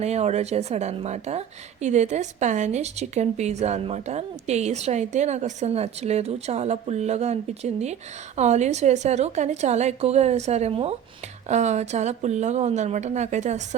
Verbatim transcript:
Order చేశాడనమాట. ఇదైతే Spanish chicken pizza అనమాట. టేస్ట్ అయితే నాకు అస్సలు నచ్చలేదు, చాలా పుల్లగా అనిపించింది. ఆలివ్స్ వేశారు కానీ చాలా ఎక్కువగా వేశారేమో, చాలా పుల్లగా ఉందనమాట. నాకైతే అస్సలు